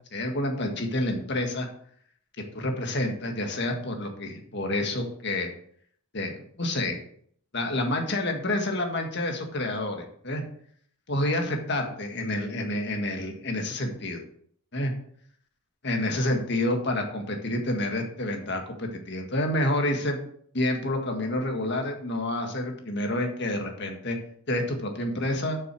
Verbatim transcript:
Si hay alguna planchita en la empresa que tú representas, ya sea por lo que, por eso que, de, no sé, la, la mancha de la empresa es la mancha de sus creadores, ¿eh? Podría afectarte en el, en el, en el, en ese sentido, ¿eh? En ese sentido para competir y tener este, ventaja competitiva. Entonces es mejor irse bien por los caminos regulares, no a ser el primero en que de repente crees tu propia empresa